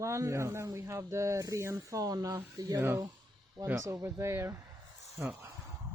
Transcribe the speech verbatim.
One, yeah. And then we have the ren fana, the yellow yeah. ones yeah. over there. Yeah.